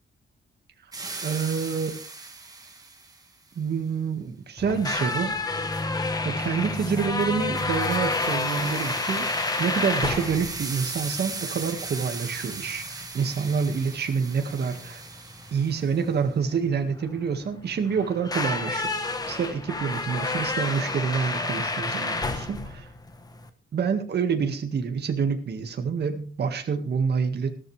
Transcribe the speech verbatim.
Eee, ımm, güzel bir soru. Ya, kendi tecrübelerimi kullanarak gözlemlerim ki ne kadar dışa dönük bir insansam o kadar kolaylaşıyor iş. İnsanlarla iletişimin ne kadar iyiyse ve ne kadar hızlı ilerletebiliyorsam işim bir o kadar kolaylaşıyor. İster ekip yönetimi olsun, ister müşterilerle konuştuğum zaman olsun. Ben öyle birisi değilim. İçe dönük bir insanım ve başta bununla ilgili